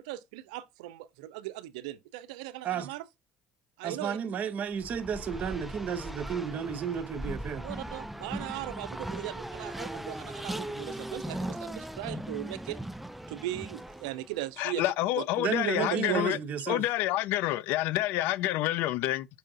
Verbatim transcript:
to split up from from Agri Agri Jaden. Ita ita ita kana Amar. Asmani, my my you say that's Sultan. I think that's the thing. You know, is not to be fair. No, no, no. Ana araf aku try to make it to be يعني كده. لا هو هو داري يهجر هو داري يهجر يعني داري يهجر ويليام دينج.